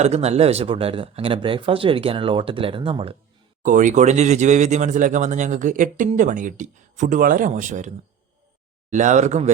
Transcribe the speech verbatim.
എല്ലാവർക്കും നല്ല വിശപ്പുണ്ടായിരുന്നു. അങ്ങനെ ബ്രേക്ക്ഫാസ്റ്റ് കഴിക്കാനുള്ള ഓട്ടത്തിലായിരുന്നു നമ്മൾ. കോഴിക്കോടിൻ്റെ രുചിവൈവിധ്യം മനസ്സിലാക്കാൻ വന്ന ഞങ്ങൾക്ക് എട്ടിൻ്റെ പണി കിട്ടി. ഫുഡ് വളരെ മോശമായിരുന്നു. എല്ലാവർക്കും